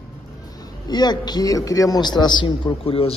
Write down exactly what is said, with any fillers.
E aqui eu queria mostrar assim por curiosidade.